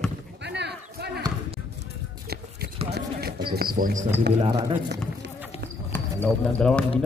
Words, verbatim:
Six points na si Dilara agad. Sa loob ng dalawang